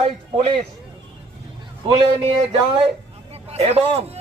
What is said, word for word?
police তুলে নিয়ে যায় এবং